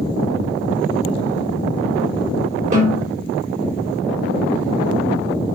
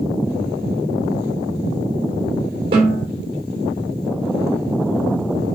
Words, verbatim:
(no speech)